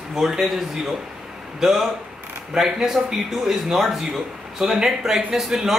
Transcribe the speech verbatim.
voltage is zero, the brightness of T two is not zero, so the net brightness will not